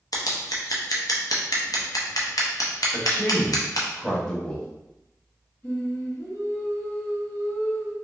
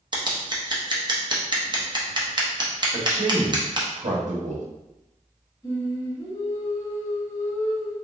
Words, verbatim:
"A king!" cried the wolf.